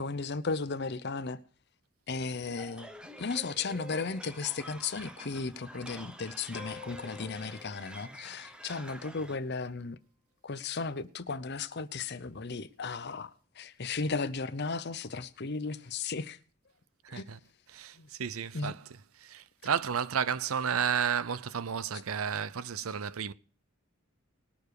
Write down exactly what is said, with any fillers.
quindi sempre sudamericane. E non lo so, c'hanno veramente queste canzoni qui proprio del, del Sud America, comunque latine americane, no? C'hanno proprio quel, mm, quel suono che tu quando le ascolti stai proprio lì, ah, è finita la giornata, sto tranquillo, sì. Sì, sì, Mm. infatti. Tra l'altro un'altra canzone molto famosa che forse sarà la prima